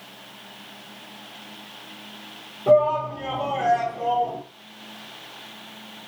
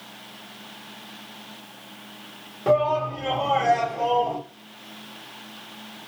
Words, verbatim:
Rock your heart out, home.